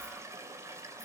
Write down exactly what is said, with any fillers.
(no speech)